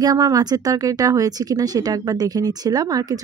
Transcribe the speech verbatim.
আমার মাছের তরকারিটা হয়েছে কিনা সেটা একবার দেখে নিচ্ছিলাম আর কিছু